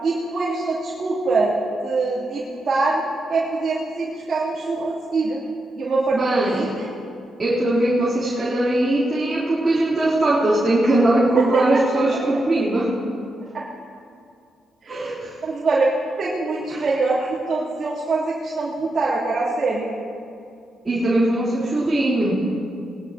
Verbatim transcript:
E depois a desculpa de, de ir votar é podermos ir buscar um churro a seguir e uma farmácia. Eu estou a ver que vocês, se calhar, aí têm a pouca gente a votar, eles têm que andar a comprar as pessoas com comida. Mas olha, tenho muitos velhotes e todos eles fazem questão de votar, agora a sério. E também vão ser um churrinho.